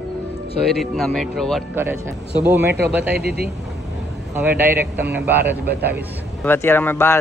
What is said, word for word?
સો એ રીતના metro work કરે છે. સો બહુ મેટ્રો બતાવી દીધી, હવે ડાયરેક્ટ તમને બહાર જ બતાવીશ. હવે અત્યારે અમે બહાર